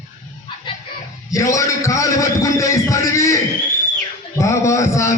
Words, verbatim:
ఎవడు కాలు పట్టుకుంటే ఇస్తాడివి బాబాసాహెబ్